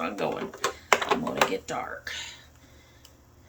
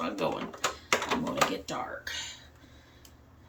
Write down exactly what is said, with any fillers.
I'm going. I'm going to get dark.